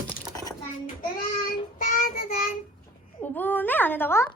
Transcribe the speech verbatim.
오븐에 안에다가